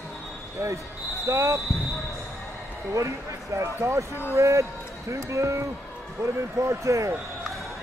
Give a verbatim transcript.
Okay, stop. So what do you, got caution red, two blue, put them in parterre.